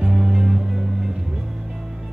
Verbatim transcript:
(no speech)